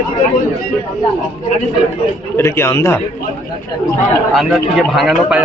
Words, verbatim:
এটা কি আন্ধা? আন্ধা থেকে ভাঙানো পায়